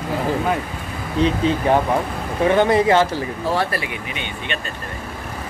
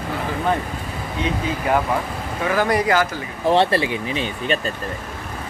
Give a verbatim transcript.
හොඳයි. T T ගාපක්. ඒතර තමයි ඒකේ ආතල් එකේ. ඔව් ආතල් එකේ ඉන්නේ නේද? ඒකත් ඇත්ත වෙයි.